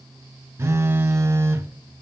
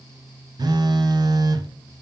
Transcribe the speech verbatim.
(no speech)